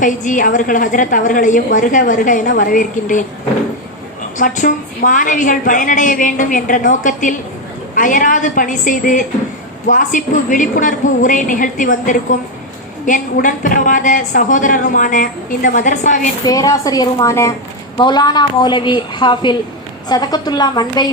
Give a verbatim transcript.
பைஜி அவர்கள் ஹஜரத் அவர்களையும் வருக வருக என வரவேற்கின்றேன். மற்றும் மாணவிகள் பயனடைய வேண்டும் என்ற நோக்கத்தில் அயராது பணி செய்து வாசிப்பு விழிப்புணர்வு உரை நிகழ்த்தி வந்திருக்கும் என் உடன்பிறவாத சகோதரருமான இந்த மதரசாவின் பேராசிரியருமான மௌலானா மௌலவி ஹாஃபில் சதகத்துல்லா மன்பை